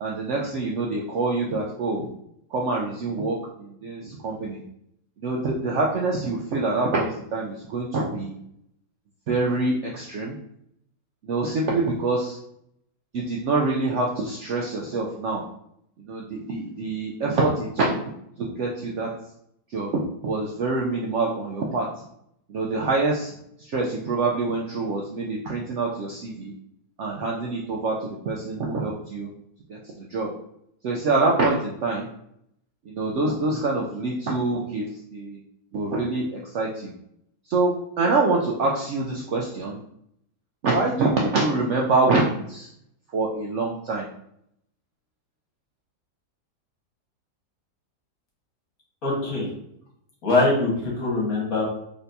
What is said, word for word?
and the next thing you know, they call you that, oh, come and resume work in this company. You know, the, the happiness you feel at that point in time is going to be very extreme. You know, simply because you did not really have to stress yourself now. You know, the, the, the effort it took to get you that job was very minimal on your part. You know, the highest stress you probably went through was maybe printing out your C V and handing it over to the person who helped you to get the job. So you see, at that point in time, you know, those those kind of little gifts, they will really excite you. So I now want to ask you this question: why do people remember wins for a long time? Okay. Why do people remember